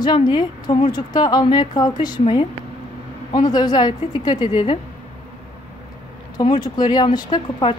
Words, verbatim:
alacağım diye tomurcukta almaya kalkışmayın. Ona da özellikle dikkat edelim. Tomurcukları yanlışlıkla kopart